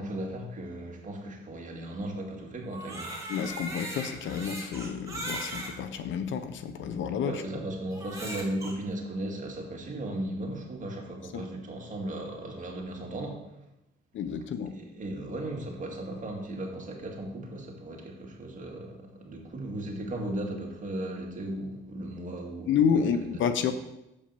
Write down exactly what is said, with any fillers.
chose à faire que je pense que je pourrais y aller un an, j'aurais pas tout fait quoi en Thaïlande. Là, ce qu'on pourrait faire, c'est carrément se voir si on peut partir en même temps, comme ça on pourrait se voir là-bas. Ouais, tu c'est vois. ça, parce que bon, de toute façon, moi et mes copines, elles se connaissent, elles s'apprécient un minimum, je trouve, à chaque fois qu'on Ça. passe du temps ensemble, euh, elles ont l'air de bien s'entendre. Exactement. Et, et, euh, ouais, non, ça pourrait être sympa faire un petit vacances à quatre en couple, ça pourrait être quelque chose euh, de cool. Vous étiez quand vos dates à peu près à l'été ou le mois ou Nous, ou on les dates? partira